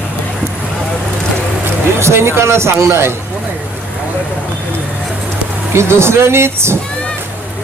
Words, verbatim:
शिवसैनिकांना सांगणं आहे की दुसऱ्यांनीच